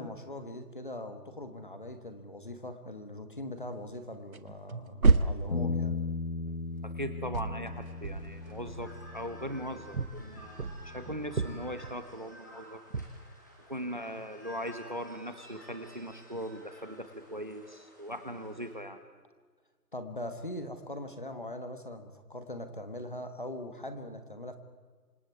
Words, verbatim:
مشروع جديد كده وتخرج من عباية الوظيفة الروتين بتاع الوظيفة ال- على العموم يعني. أكيد طبعا أي حد يعني موظف أو غير موظف مش هيكون نفسه إن هو يشتغل طول عمره موظف. يكون ما اللي هو عايز يطور من نفسه ويخلي فيه مشروع ويدخله دخل كويس وأحلى من الوظيفة يعني. طب في أفكار مشاريع معينة مثلا فكرت إنك تعملها أو حابب إنك تعملها